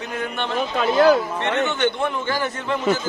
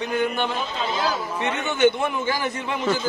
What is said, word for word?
नहीं देना मैं फिर तो दे दूंगा। नो क्या नसीर भाई मुझे